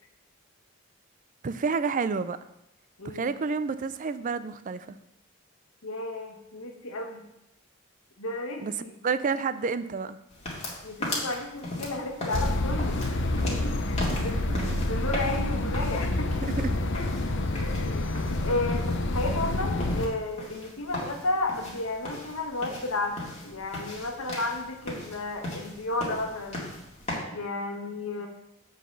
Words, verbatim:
طب في حاجة حلوة بقى، مم. تخيلي كل يوم بتصحي في بلد مختلفة. ياه نفسي قوي، ده انا بس نفسي. تفضلي كده لحد امتى بقى؟ يا ستي ما عنديش مشكله، نفسي اعرف كله. دول عيشوا حاجه. آه، حقيقة أصلا آه، إن في مدرسة بيعملوا فيها المواد بالعمل، يعني مثلا عندك ال- الرياضة مثلا، يعني